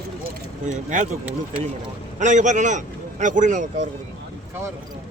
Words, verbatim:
மேலே தூக்கம் ஒன்றும் தெரிய மாட்டேங்குது. ஆனால் இங்கே பாருண்ணா, ஆனால் கொடுங்க, கவர் கொடுங்க. கவர்